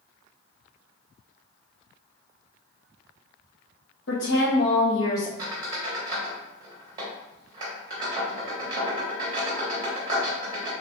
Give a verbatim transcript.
For ten long years.